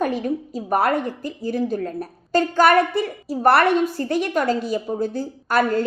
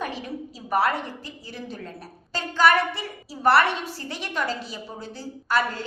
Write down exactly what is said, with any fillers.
பலிடும் இவ்வாலயத்தில் இருந்துள்ளன. பிற்காலத்தில் இவ்வாலயம் சிதைய தொடங்கிய பொழுது